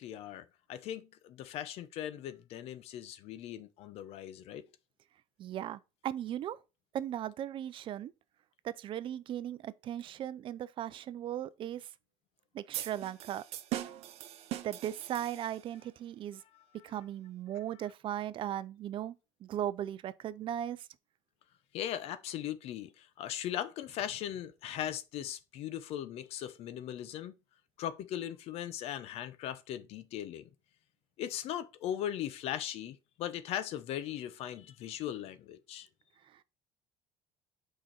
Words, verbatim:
they are. I think the fashion trend with denims is really in, on the rise, right? Yeah, and you know, another region that's really gaining attention in the fashion world is like Sri Lanka. The design identity is becoming more defined and, you know, globally recognized. Yeah, absolutely. Uh, Sri Lankan fashion has this beautiful mix of minimalism, tropical influence, and handcrafted detailing. It's not overly flashy, but it has a very refined visual language.